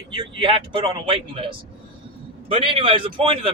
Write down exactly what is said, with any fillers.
you, you have to put on a waiting list. But anyways, the point of the